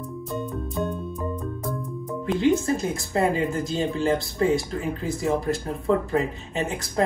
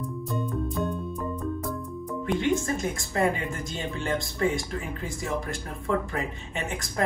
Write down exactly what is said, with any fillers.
We recently expanded the G M P lab space to increase the operational footprint and expand